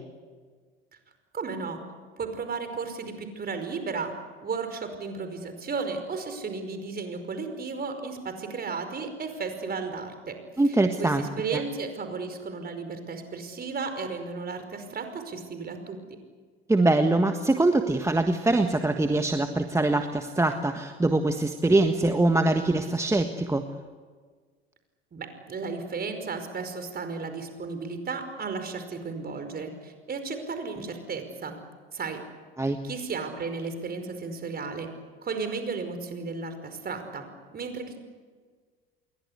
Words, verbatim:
Come no? Puoi provare corsi di pittura libera, workshop di improvvisazione o sessioni di disegno collettivo in spazi creati e festival d'arte. Queste Interessante. esperienze favoriscono la libertà espressiva e rendono l'arte astratta accessibile a tutti. Che bello, ma secondo te fa la differenza tra chi riesce ad apprezzare l'arte astratta dopo queste esperienze o magari chi resta scettico? Beh, la differenza spesso sta nella disponibilità a lasciarsi coinvolgere e accettare l'incertezza. Sai, Dai, chi si apre nell'esperienza sensoriale coglie meglio le emozioni dell'arte astratta, mentre chi